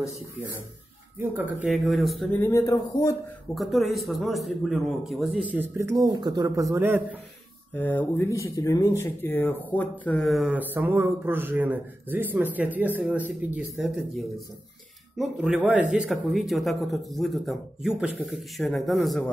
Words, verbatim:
велосипеда. Вилка, как я и говорил, сто миллиметров ход, у которой есть возможность регулировки. Вот здесь есть предлог, который позволяет э, увеличить или уменьшить э, ход э, самой пружины. В зависимости от веса велосипедиста это делается. Ну, рулевая здесь, как вы видите, вот так вот, вот выдута. Юпочка, как еще иногда называют.